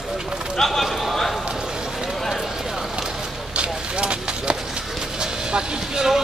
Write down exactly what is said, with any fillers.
Back